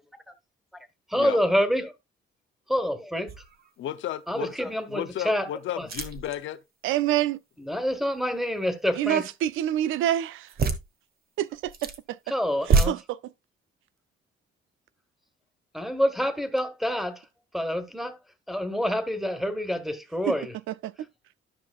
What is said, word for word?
Hello, no. Herbie. Hello, Frank. What's up? I was what's keeping up, up with what's the up, chat. What's up, June Baggett? Hey, man. That is not my name, Mister Frank. You're not speaking to me today? No. Um, I was happy about that, but I was not. I was more happy that Herbie got destroyed.